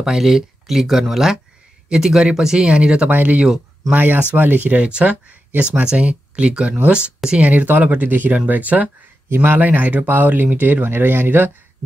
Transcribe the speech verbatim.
तपाईले क्लिक गर्नु होला। यति गरेपछि यहाँनिर तपाईले यो माई आस्वा लेखिरहेको छ यसमा चाहिँ क्लिक गर्नुहोस्। पछि यहाँनिर तलपट्टि देखिरहनु भएको छ हिमालयन हाइड्रो पावर लिमिटेड भनेर यहाँनिर